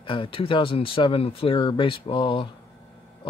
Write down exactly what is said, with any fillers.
uh, two thousand seven Fleer baseball